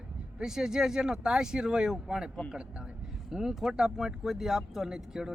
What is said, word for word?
પછી જે જેનો તાસીર હોય એવું પાણી પકડતા હોય. હું ખોટા પોઈન્ટ કોઈ દી આપતો નથી ખેડૂત.